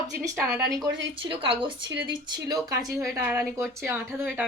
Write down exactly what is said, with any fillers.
জিনিস টানাটানি করে দিচ্ছিল, কাগজ ছিঁড়ে দিচ্ছিল, কাঁচি ধরে টানাটানি করছে, আঠা ধরে